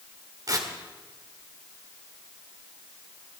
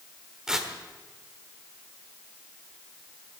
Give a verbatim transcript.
(no speech)